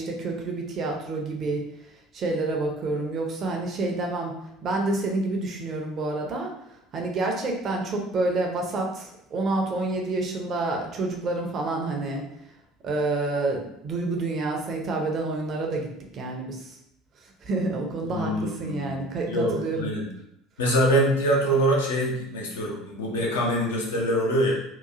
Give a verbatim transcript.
işte köklü bir tiyatro gibi şeylere bakıyorum. Yoksa hani şey demem. Ben de senin gibi düşünüyorum bu arada. Hani gerçekten çok böyle vasat on altı on yedi yaşında çocukların falan hani e, duygu dünyasına hitap eden oyunlara da gittik yani biz. O konuda haklısın Hmm, yani. Ka- Yok, katılıyorum. öyle. Mesela ben tiyatro olarak şeye gitmek istiyorum. Bu B K M'nin gösterileri oluyor ya.